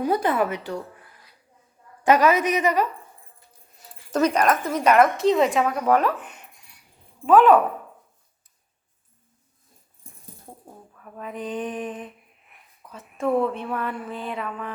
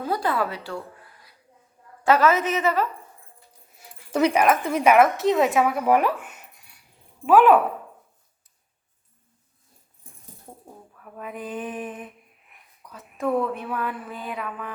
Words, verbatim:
ঘুমোতে হবে তো। তাকাও এদিকে তাকাও, তুমি দাঁড়াও তুমি দাঁড়াও, কি হয়েছে আমাকে বলো বলো। ও বাবা রে, কত অভিমান মেয়ের আমার।